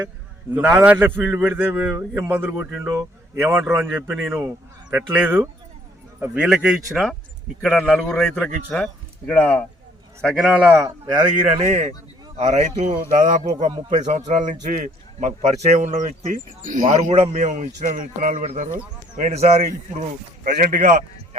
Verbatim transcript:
నా దాంట్లో ఫీల్డ్ పెడితే ఏం మందులు కొట్టిండో ఏమంటారు అని చెప్పి నేను పెట్టలేదు, వీళ్ళకే ఇచ్చిన. ఇక్కడ నలుగురు రైతులకు ఇచ్చిన. ఇక్కడ సకినాల యాదగిరి అని ఆ రైతు దాదాపు ఒక ముప్పై సంవత్సరాల నుంచి మాకు పరిచయం ఉన్న వ్యక్తి, వారు కూడా మేము ఇచ్చిన విత్తనాలు పెడతారు. పోయినసారి ఇప్పుడు ప్రజెంట్గా